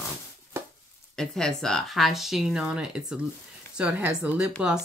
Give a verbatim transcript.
It has a high sheen on it. It's a so it has the lip gloss